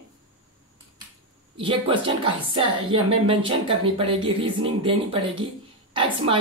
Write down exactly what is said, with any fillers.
ये क्वेश्चन का हिस्सा है, ये हमें मेंशन करनी पड़ेगी, रीजनिंग देनी पड़ेगी। एक्स